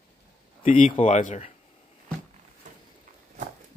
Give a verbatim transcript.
the equalizer.